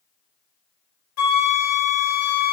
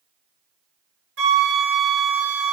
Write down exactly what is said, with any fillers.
(no speech)